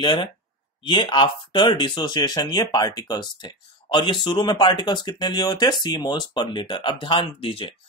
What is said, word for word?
Clear है? ये after dissociation ये पार्टिकल्स थे और ये शुरू में पार्टिकल्स कितने लिए हुए थे? सी मोल्स पर लीटर। अब ध्यान दीजिए,